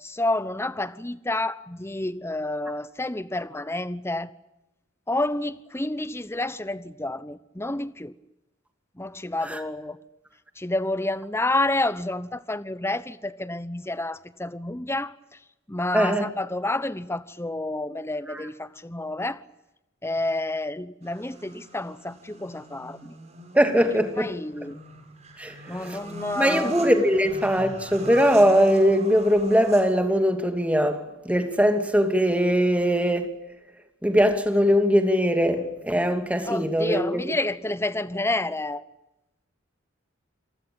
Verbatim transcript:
Sono una patita di eh, semipermanente ogni quindici venti giorni, non di più. Mo' ci vado, ci devo riandare. Oggi sono andata a farmi un refill perché me- mi si era spezzata un'unghia, ma Eh, sabato vado e mi faccio, me le, me le rifaccio nuove. Eh, la mia estetista non sa più cosa farmi, perché ormai non, Ma io non- pure me le faccio, però eh, il mio problema è la monotonia, nel senso che mi piacciono le unghie nere, è un casino Oddio, non mi dire perché che te le fai sempre nere.